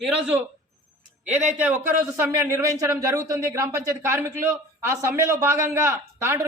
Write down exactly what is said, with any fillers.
ఈరోజు ఏదైతే ఒక్కరోజు సమ్మె నిర్వహించడం జరుగుతుంది గ్రామ పంచాయతీ కార్మికులు, ఆ సమ్మెలో భాగంగా తాండూరు